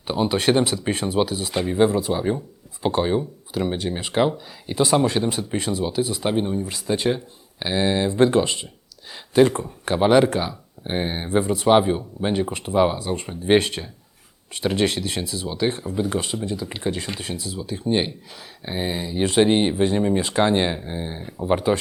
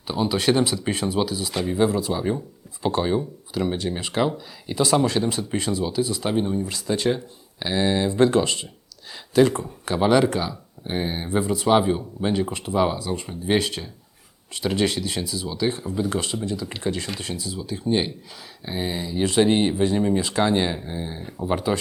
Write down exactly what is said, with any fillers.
to on to siedemset pięćdziesiąt złotych zostawi we Wrocławiu, w pokoju, w którym będzie mieszkał i to samo siedemset pięćdziesiąt złotych zostawi na uniwersytecie w Bydgoszczy. Tylko kawalerka we Wrocławiu będzie kosztowała załóżmy dwieście czterdzieści tysięcy złotych, a w Bydgoszczy będzie to kilkadziesiąt tysięcy złotych mniej. Jeżeli weźmiemy mieszkanie o wartości